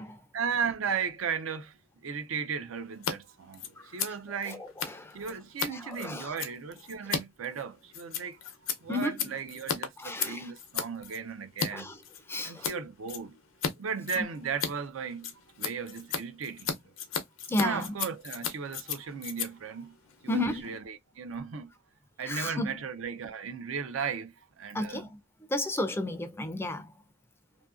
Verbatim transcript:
and I kind of irritated her with that song. She was like, she was she initially enjoyed it, but she was like fed up. She was like, "What? Like you're just repeating the song again and again," and she got bored. But then that was my way of just irritating her. Yeah, Yeah. of course, uh, she was a social media friend. She wasn't Mm-hmm. really, you know, I never met her like uh, in real life, and uh, Okay. That's a social media friend. Yeah.